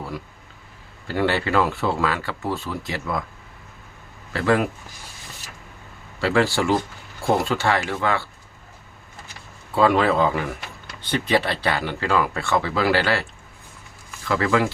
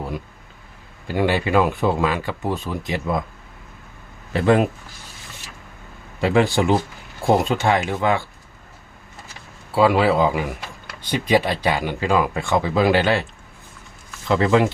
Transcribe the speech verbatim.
เป็นยังไงพี่น้องโชคหมานกับปูศูนย์เจ็ดบ่ไปเบิ่งไปเบิ่งสรุปโค้งสุดท้ายหรือว่าก้อนหวยออกนั่นสิบเจ็ดอาจารย์นั่นพี่น้องไปเข้าไปเบิ่งได้เลยเข้าไปเบิ่ง